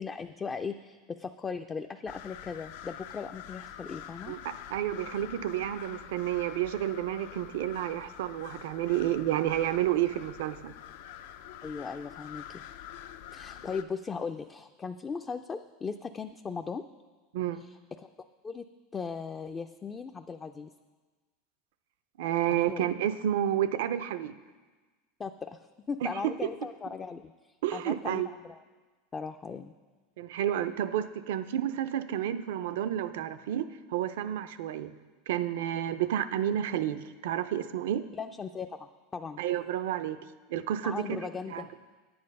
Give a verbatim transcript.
لأ أنتِ بقى إيه، بتفكّري طَب القفلة قفلت كذا، ده بُكرة بقى ممكن يحصل إيه، فاهمة؟ أ أيوه بيخلّيكِ تبقي قاعدة مستنية، بيشغِل دماغِك أنتِ إيه اللي هيحصل وهتعملي إيه، يعني هيعملوا إيه في المسلسل. أيوه، أيوه فاهماكِ. طيب بُصّي هاقول لِك، كان في مسلسل لسه كان في رمضان، إمم. كان بطولة ياسمين عبد العزيز. آآ اسمه كان إيه؟ اسمه وتقابل حبيب. شاطرة أنا عمري كده لسه متفرّجة عليه، أنا اتفرّجت عليه أيوه. بعد العيد بصراحة يعني. كان حلو أوي. طَب بُصّي، كان في مسلسل كمان في رمضان لو تعرفيه، هو سمّع شوية، كان بتاع أمينة خليل، تعرفي اسمه إيه؟ لام شمسية طبعًا، طبعًا. أيوه برافو عليكِ. القصة دي معاهم كانت بروباجندا. بتاعة